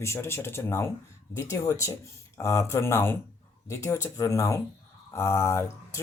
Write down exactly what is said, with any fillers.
বিষয়টা সেটা হচ্ছে নাউন, দ্বিতীয় হচ্ছে প্রোনাউন দ্বিতীয় হচ্ছে প্রোনাউন আর